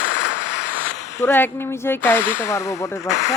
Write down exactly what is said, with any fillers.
তোরা এক নিমিষেই খাইয়ে দিতে পারবো বটের বাচ্চা।